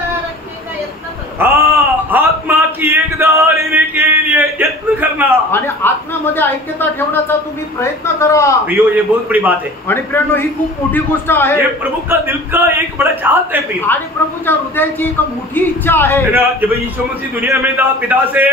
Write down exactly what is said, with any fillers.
हाँ, आत्मा की एकता लेने के लिए यत्न करना आणि आत्म्यामध्ये ऐक्यता ठेवण्याचा तुम्ही प्रयत्न करा। प्रियो, ये बहुत बड़ी बात है आणि प्रियांनो ही खूप मोठी गोष्ट आहे। ये प्रभु का दिल का एक बड़ा चाहत है प्रियो, आणि प्रभुच्या हृदयाची एक मोठी इच्छा आहे। जब यीशु मसीह दुनिया में था, पिता से